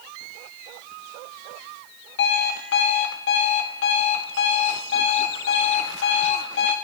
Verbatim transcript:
(no speech)